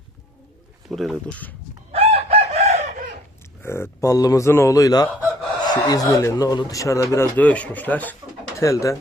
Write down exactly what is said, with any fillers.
Dur hele dur. Evet, ballımızın oğluyla şu İzmirli'nin oğlu dışarıda biraz dövüşmüşler. Telden